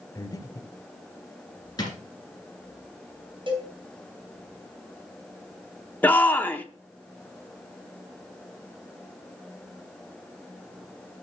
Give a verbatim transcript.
Die!